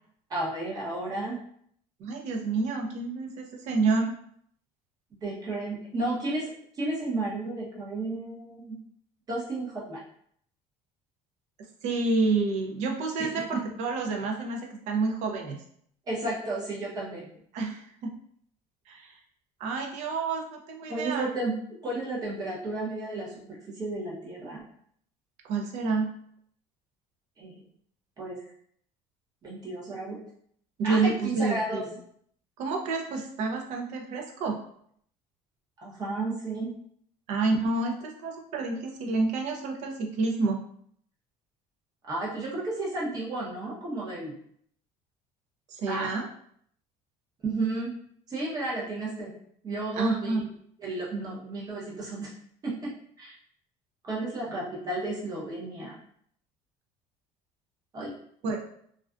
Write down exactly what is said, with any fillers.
A ver, ahora Ay, Dios mío, ¿quién es ese señor? de Cream. No, ¿quién es, quién es el marido de Cream? Dustin Hoffman. Sí, yo puse ese porque todos los demás se me hace que están muy jóvenes. Exacto, sí, yo también. Ay, Dios, no tengo ¿Cuál es idea. la tem- cuál es la temperatura media de la superficie de la Tierra? ¿Cuál será? Eh, pues veintidós grados. Yo le ¡Ay, quince puse que grados! ¿cómo crees? Pues está bastante fresco. Ajá, sí. Ay, no, este está súper difícil. ¿En qué año surge el ciclismo? Ay, pues yo creo que sí es antiguo, ¿no? Como del... Ah, ¿Será? ujú. Sí, mira, la atinaste. Yo Ajá. vi el no, mil novecientos once. ¿Cuál es la capital de Eslovenia? Ay,